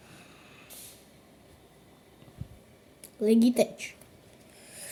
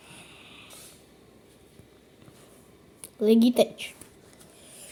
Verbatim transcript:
Легітич.